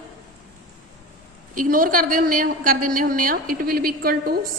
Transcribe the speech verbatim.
ignore ਕਰਦੇ ਹੁੰਦੇ ਆ ਕਰ ਦਿੰਦੇ ਹੁੰਦੇ ਆ, it will be equal to